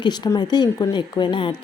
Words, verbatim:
ఇష్టమైతే ఇంకొన్ని ఎక్కువైనా యాడ్